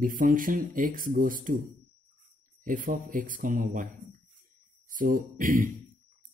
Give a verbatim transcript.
the function x goes to f of x comma y. So